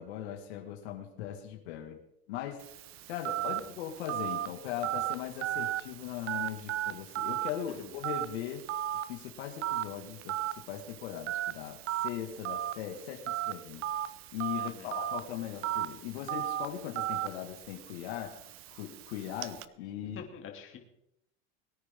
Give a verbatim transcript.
Agora eu acho que você ia gostar muito da Acid Berry. Mas, cara, olha o que eu vou fazer então, pra, pra ser mais assertivo na, na minha dica pra você. Eu quero, eu vou rever os principais episódios das principais temporadas, tipo da sexta, da sétima, sétima e sétima. E vou te falar qual que é o melhor pra você. E você descobre quantas temporadas tem Queer Eye, e... É difícil.